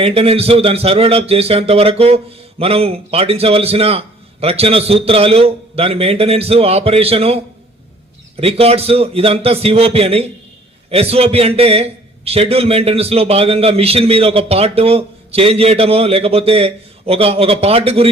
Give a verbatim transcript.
Maintenance దాన్ని surveyed up చేసేంత వరకు మనం పాటించవలసిన రక్షణ సూత్రాలు, దాని మెయింటెనెన్స్, ఆపరేషను, రికార్డ్స్, ఇదంతా సిఓపి అని. ఎస్ఓపి అంటే షెడ్యూల్ మెయింటెనెన్స్ లో భాగంగా మిషన్ మీద ఒక పార్ట్ చేంజ్ చేయటమో లేకపోతే ఒక ఒక పార్ట్ గురించి